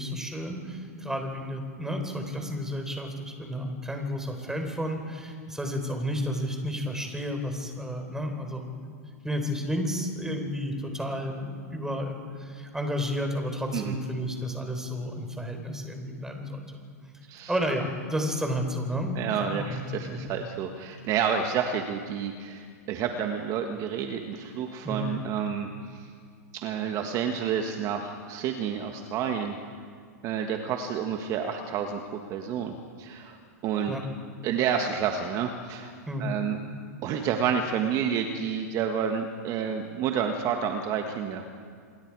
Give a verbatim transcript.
so schön, gerade wegen der, ne, Zweiklassengesellschaft. Ich bin da kein großer Fan von. Das heißt jetzt auch nicht, dass ich nicht verstehe, was, äh, ne, also ich bin jetzt nicht links irgendwie total über engagiert, aber trotzdem Mhm. finde ich, dass alles so im Verhältnis irgendwie bleiben sollte. Aber naja, das ist dann halt so, ne? Ja, das das ist halt so. Na ja, aber ich sage dir, du, die ich habe da mit Leuten geredet, 'n Flug von, Mhm. ähm, äh, Los Angeles nach Sydney, Australien, äh, der kostet ungefähr achttausend pro Person. Und Ja. in der ersten Klasse, ne? Mhm. Ähm, und da war 'ne Familie, die da waren, äh, Mutter und Vater und drei Kinder.